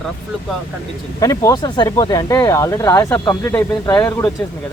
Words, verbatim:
Rough look కనిపించింది. కానీ poster సరిపోతాయి అంటే ఆల్రెడీ రాజసాబ్ కంప్లీట్ అయిపోయింది, ట్రైలర్ కూడా వచ్చేసింది కదా.